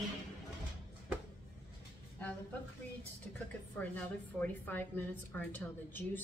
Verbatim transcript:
Now the book reads to cook it for another forty-five minutes or until the juice